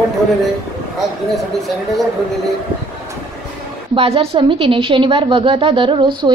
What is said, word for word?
ठेवलेले, हात धुण्यासाठी सॅनिटायझर ठेवलेले. बाजार समितीने शनिवार वगळता दररोज